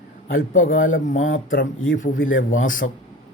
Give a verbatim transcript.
അല്പകാലം മാത്രം ഈ ഭുവിലെ വാസം.